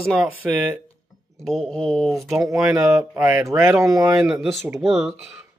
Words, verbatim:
does not fit. Bolt holes don't line up. I had read online that this would work.